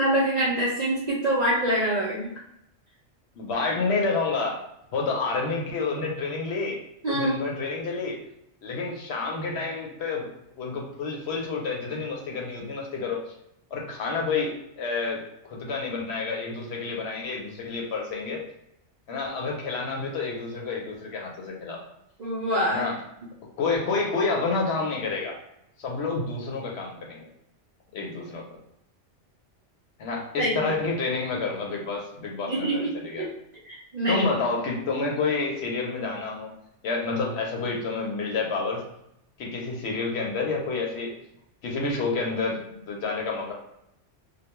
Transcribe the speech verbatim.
के कंटेस्टेंट्स की तो वाट लगा रहे वाट नहीं लगाऊंगा वो तो आर्मी की उन्होंने ट्रेनिंग ली उन्होंने ट्रेनिंग चली लेकिन शाम के टाइम पे उनको फुल फुल छूट है जितनी मस्ती करनी उतनी मस्ती करो और खाना कोई खुद का नहीं बनाएगा एक दूसरे के लिए बनाएंगे एक दूसरे के लिए परसेंगे है ना अगर खिलाना भी तो एक दूसरे को एक दूसरे के हाथों से खिलाओ वाह कोई कोई कोई अपना काम नहीं करेगा सब लोग दूसरों का काम करेंगे एक दूसरों का है ना इस तरह की ट्रेनिंग में करूंगा बिग बॉस बिग बॉस में चले गया तुम बताओ कि तुम्हें कोई सीरियल में जाना हो या मतलब ऐसा कोई तुम्हें मिल जाए पावर्स कि किसी सीरियल के अंदर या कोई ऐसी किसी भी शो के अंदर जाने का मौका